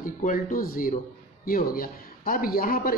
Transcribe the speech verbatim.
Equal to zero, ये हो गया। अब यहाँ पर